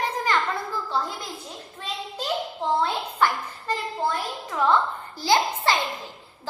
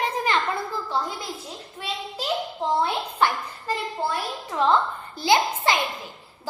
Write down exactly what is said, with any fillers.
प्रथमे आपन को कहिबे जे बीस पॉइंट फाइव माने पॉइंट रो लेफ्ट साइड रे